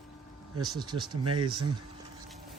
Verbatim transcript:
This is just amazing.